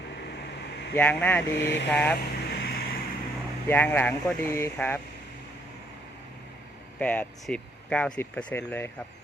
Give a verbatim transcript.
ยางหน้าดีครับยางหลังก็ดีครับ แปดสิบ เก้าสิบเปอร์เซ็นต์ เลยครับ